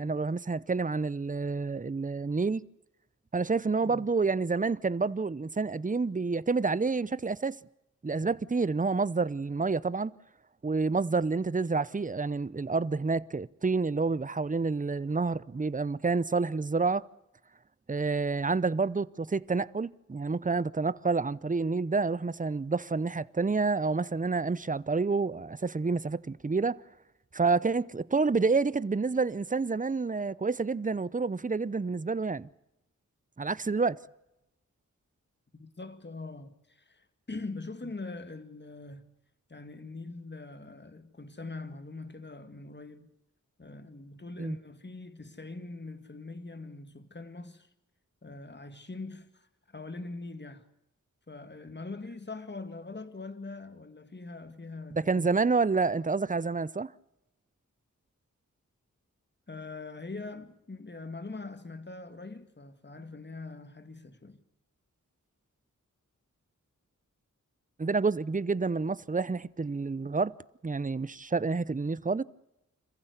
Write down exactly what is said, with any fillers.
انا لو مثلا هنتكلم عن ال- ال- النيل، انا شايف ان هو برضو يعني زمان كان برضو الانسان القديم بيعتمد عليه بشكل اساسي لاسباب كتير، ان هو مصدر للميه طبعا، ومصدر اللي انت تزرع فيه. يعني الارض هناك الطين اللي هو بيبقى حوالين ال- النهر بيبقى مكان صالح للزراعه. آه، عندك برضو وسيله تنقل، يعني ممكن انا اتنقل عن طريق النيل ده، اروح مثلا ضفه الناحيه التانيه، او مثلا انا امشي عن طريقه اسافر بيه مسافات كبيره. فكانت الطرق البدائيه دي كانت بالنسبه للانسان زمان آه، كويسه جدا، وطرق مفيده جدا بالنسبه له يعني، على عكس دلوقتي. بالظبط اه. بشوف ان ال يعني النيل، آه، كنت سامع معلومة كده من قريب، آه، بتقول مم. ان في تسعين في المية من سكان مصر آه، عايشين في- حوالين النيل يعني. فالمعلومة دي صح ولا غلط، ولا ولا فيها فيها ده كان كلام؟ زمان ولا انت قصدك على زمان، صح؟ آه، هي يعني معلومة سمعتها قريب، ف- فعارف ان هي حديثة شوية. عندنا جزء كبير جدا من مصر رايح ناحيه الغرب، يعني مش شرق ناحيه النيل خالص.